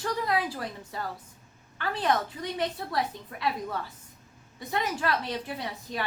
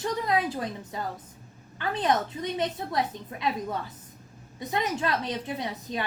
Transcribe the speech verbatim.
Children are enjoying themselves. Amiel truly makes her blessing for every loss. The sudden drought may have driven us here